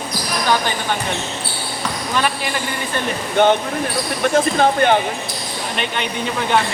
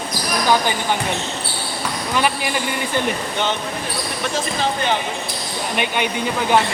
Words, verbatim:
Yung tatay natanggal. Yung anak niya yung nagre-resell eh. Gago rin eh. Ba't kasi pinapayagan? Nike I D niya pa gamit.